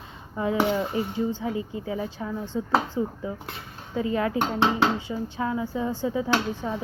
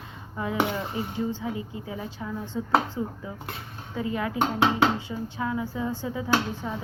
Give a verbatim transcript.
एकजीव झाली की त्याला छान असं तूप सुटतं. तर या ठिकाणी मिश्रण छान असं सतत हलवून